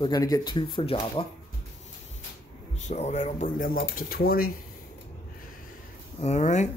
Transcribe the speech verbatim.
They're going to get two for Java. So that'll bring them up to twenty. All right.